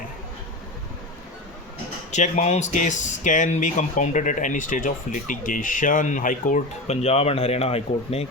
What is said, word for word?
Check bounce case can be compounded at any stage of litigation. High Court, Punjab and Haryana High Court ने